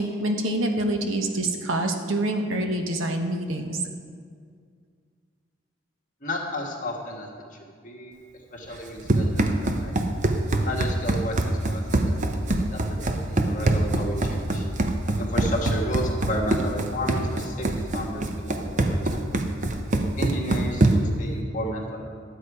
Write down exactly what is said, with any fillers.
Maintainability is discussed during early design meetings. Not as often as it should be, especially with scheduling design. Another skill worth considering is adaptability to regulatory change. Infrastructure rules, environmental requirements, or safety standards become engineers stay informed